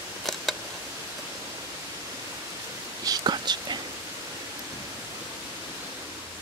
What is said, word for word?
いい感じね。